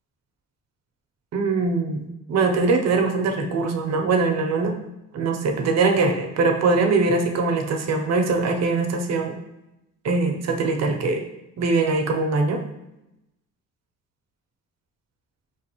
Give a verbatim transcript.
Mm, bueno, tendría que tener bastantes recursos, ¿no? Bueno, en la luna, no sé, tendrían que, pero podrían vivir así como en la estación. ¿No? He visto aquí hay una estación eh, satelital que viven ahí como un año.